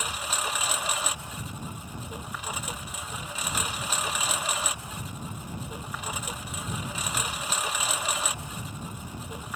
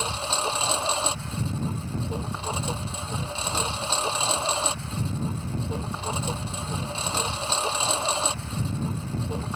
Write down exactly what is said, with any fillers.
(no speech)